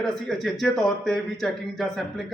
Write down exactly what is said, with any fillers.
ਅਸੀਂ ਅਚੇਚੇ ਤੌਰ ਤੇ ਵੀ ਚੈਕਿੰਗ ਜਾਂ ਸੈਂਪਲਿੰਗ